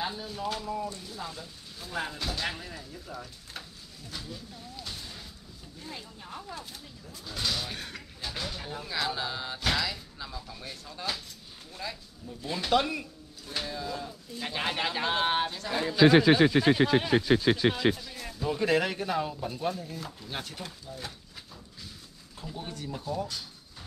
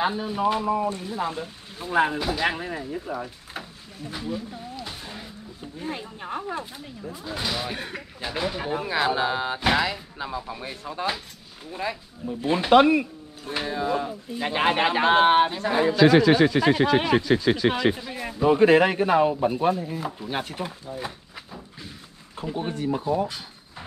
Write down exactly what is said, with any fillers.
ăn nó no thì mới làm được. Không làm được ăn thế này nhất rồi. Cái này còn nhỏ quá không? Rồi. Nhà nước bốn ngàn là trái nằm vào khoảng mười sáu tấn. Đúng đấy. mười bốn tấn. Chà chà chà chà. Xịt xịt xịt xịt xịt xịt xịt xịt xịt xịt xịt. Rồi cứ để đây, cái nào bẩn quá thì chủ nhà xịt cho. Không có cái gì mà khó.